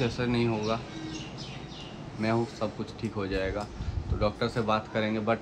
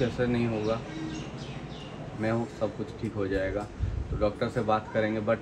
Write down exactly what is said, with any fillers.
असर नहीं होगा, मैं हूँ, सब कुछ ठीक हो जाएगा। तो डॉक्टर से बात करेंगे, बट